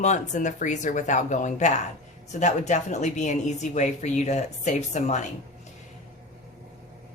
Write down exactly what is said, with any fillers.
months in the freezer without going bad. So that would definitely be an easy way for you to save some money.